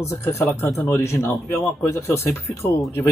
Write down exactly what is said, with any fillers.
música que ela canta no original. É uma coisa que eu sempre fico de vez